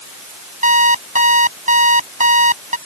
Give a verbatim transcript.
(no speech)